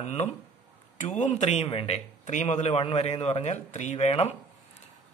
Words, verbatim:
വണ്ണും ടൂവും ത്രീയും വേണ്ടേ? ത്രീ മുതൽ വൺ വരെ എന്ന് പറഞ്ഞാൽ ത്രീ വേണം,